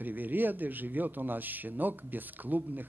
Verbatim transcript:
привереды, живет у нас щенок без клубных